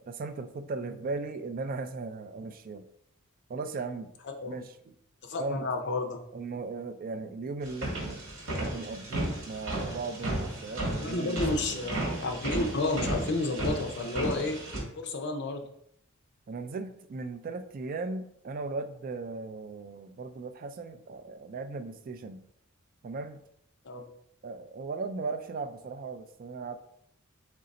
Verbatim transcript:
رسمت الخطة اللي في بالي اللي أنا عايز أمشيها. خلاص يا عم حلو. ماشي. اتفقنا أنا على الحوار ده. الم... يعني اليوم اللي إحنا بنقضيه مع بعض مع الشباب. احنا برضه مش عارفين اه مش عارفين نظبطها، فاللي هو ايه، فرصة بقى النهارده. أنا نزلت من تلات أيام أنا والواد آه، برضه الواد حسن، آه، لعبنا بلاي ستيشن. تمام. اه. آه، هو الواد ما بيعرفش يلعب بصراحة، بس أنا لعبت.